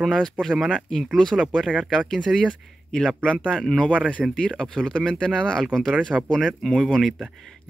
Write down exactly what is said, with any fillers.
una vez por semana, incluso la puedes regar cada quince días y la planta no va a resentir absolutamente nada, al contrario se va a poner muy bonita.